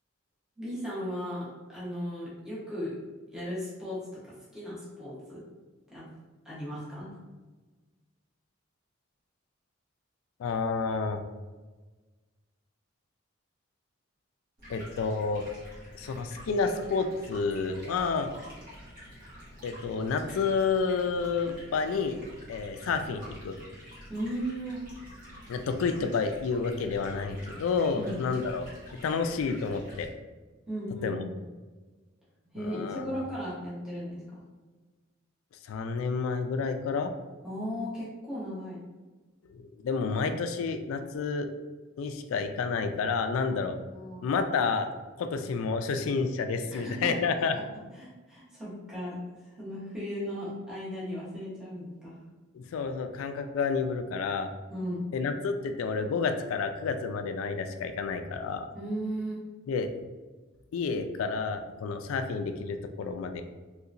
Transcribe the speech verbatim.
B さんは、あの、よくやるスポーツとか好きなスポーツってあ、ありますか？ああ、えっと、その好きなスポーツは、えっと、夏場に、えーサーフィンに行く。うーん。得意とか言うわけではないけど、うんなんだろう、楽しいと思って、うん。うんうんとても。うん。えーいつ頃かあらやってるんですか？さんねんまえぐらいから、ああー、結構長い。でも毎年夏にしか行かないから、なんだろう、あまた今年も初心者ですみたいー な。そっか、その冬の間に忘れちゃうのか。そうそう、感覚が鈍るから、うん。で、夏って言っても俺ごがつからくがつまでの間しか行かないから、うーん。で、家からこのサーフィンできるところまで